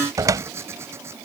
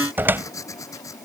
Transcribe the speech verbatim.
(no speech)